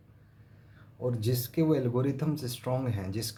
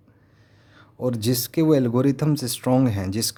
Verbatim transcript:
और जिसके वो एल्गोरिथम्स स्ट्रॉन्ग हैं, जिस